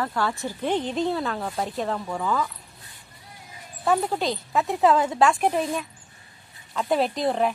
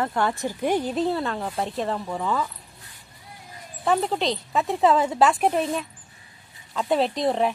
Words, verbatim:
காய்ச்சிருக்கு, இதையும் நாங்கள் பறிக்க தான் போகிறோம். தம்பிக்குட்டி கத்திரிக்காய் இது பேஸ்கெட் வைங்க, அத்தை வெட்டி விட்றேன்.